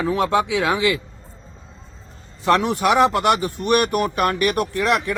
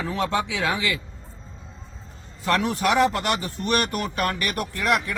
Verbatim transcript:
ਨੂੰ ਆਪਾਂ ਘੇਰਾਂਗੇ। ਸਾਨੂੰ ਸਾਰਾ ਪਤਾ ਦਸੂਏ ਤੋਂ ਟਾਂਡੇ ਤੋਂ ਕਿਹੜਾ ਕਿਹੜਾ